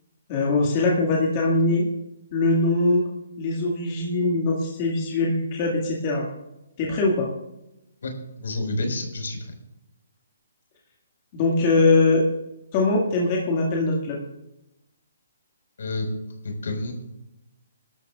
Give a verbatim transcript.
Heu, c'est là qu'on va déterminer le nom, les origines, l'identité visuelle du club et cetera. Tu es prêt ou pas? Bonjour Rubens, je suis prêt. Donc, heu, comment tu aimerais qu'on appelle notre club? Heu, donc comme